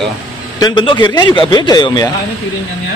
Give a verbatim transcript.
Dan bentuk gearnya juga beda ya Om ya? Nah, ini piringannya